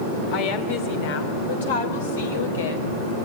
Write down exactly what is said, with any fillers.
I am busy now, but I will see you again.